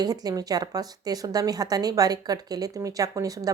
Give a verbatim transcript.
घेतले मी चार पाच, ते सुद्धा मी हाताने बारीक कट केले. तुम्ही चाकूने सुद्धा